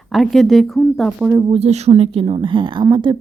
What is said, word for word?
আগে দেখুন, তারপরে বুঝে শুনে কিনুন। হ্যাঁ, আমাদের